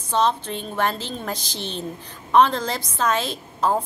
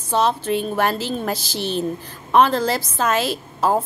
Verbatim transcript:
soft drink vending machine. On the left side of